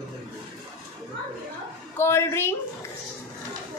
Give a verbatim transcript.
Cold drink.